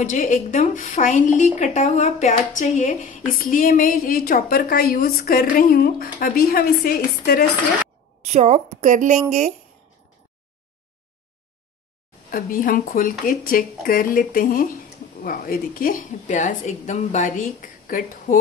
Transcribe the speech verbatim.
मुझे एकदम फाइनली कटा हुआ प्याज चाहिए, इसलिए मैं ये चॉपर का यूज कर रही हूँ। अभी हम इसे इस तरह से चॉप कर लेंगे। अभी हम खोल के चेक कर लेते हैं। वाह, ये देखिए प्याज एकदम बारीक कट हो